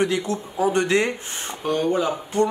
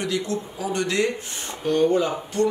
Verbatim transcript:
découpe en deux D. Euh, voilà, pour le